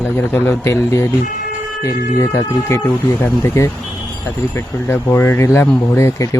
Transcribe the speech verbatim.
লাগে চলো তেল দিয়ে দিই, তেল দিয়ে তাড়াতাড়ি কেটে উঠি এখান থেকে। তাড়াতাড়ি পেট্রোলটা ভরে নিলাম, ভরে কেটে